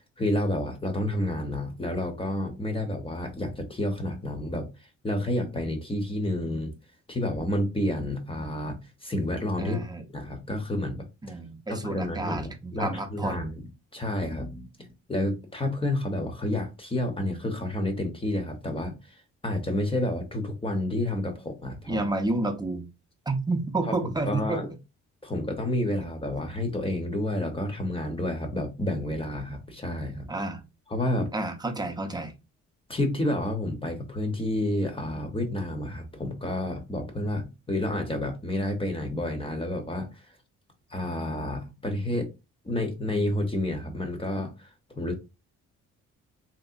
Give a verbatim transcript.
คือเราแบบว่าเราต้องทำงานนะแล้วเราก็ไม่ได้แบบว่าอยากจะเที่ยวขนาดนั้นแบบเราแค่อยากไปในที่ที่หนึ่งที่แบบว่ามันเปลี่ยนอ่าสิ่งแวดล้อมใช่ที่นะครับก็คือเหมือนแบบอืมไปสูดอากาศการพักผ่อน ใช่ครับแล้วถ้าเพื่อนเขาแบบว่าเขาอยากเที่ยวอันนี้คือเขาทำได้เต็มที่เลยครับแต่ว่าอาจจะไม่ใช่แบบว่าทุกๆวันที่ทำกับผมอ่ะเพราะอย่ามายุ่งกับกู เพราะผมก็ผมก็ต้องมีเวลาแบบว่าให้ตัวเองด้วยแล้วก็ทำงานด้วยครับแบบแบ่งเวลาครับใช่ครับอ่าเพราะว่าแบบอ่าเข้าใจเข้าใจทริปที่แบบว่าผมไปกับเพื่อนที่อ่าเวียดนามอะครับผมก็บอกเพื่อนว่าเฮ้ยเราอาจจะแบบไม่ได้ไปไหนบ่อยนะแล้วแบบว่าอ่าประเทศในในโฮจิมินห์อะครับมันก็ผมรู้